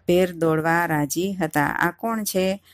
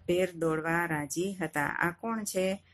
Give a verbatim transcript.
ભેર દોડવા રાજી હતા. આ કોણ છે?